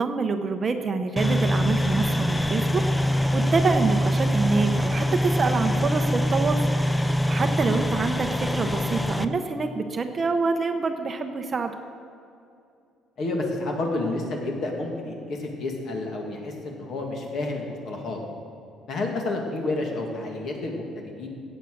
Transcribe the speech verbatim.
انضم لجروبات يعني ريادة الأعمال في مصر على الفيسبوك وتتابع النقاشات هناك أو حتى تسأل عن فرص للتواصل. حتى لو انت عندك فكرة بسيطة الناس هناك بتشجع وهتلاقيهم برضه بيحبوا يساعدوا. أيوه، بس ساعات برضه اللي لسه بيبدأ ممكن يتكسف يسأل أو يحس إن هو مش فاهم المصطلحات، فهل مثلًا في وِرَش أو فعاليات للمبتدئين؟